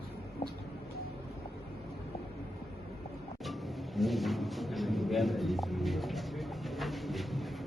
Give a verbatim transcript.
Mm-hmm.